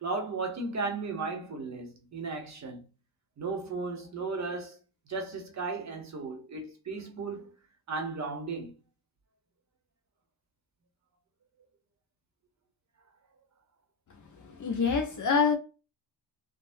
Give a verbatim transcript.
Cloud watching can be mindfulness in action. No phones, no rush, just sky and soul. It's peaceful and grounding. Yes, uh,